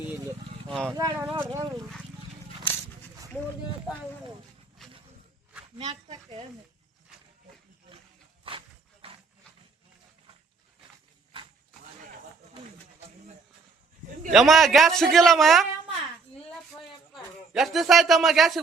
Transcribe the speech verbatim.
gas ಸಿಗಿಲ್ಲಮ್ಮ ಎಷ್ಟು ದಿವಸ ಆಯ್ತಮ್ಮ ಗ್ಯಾಸ್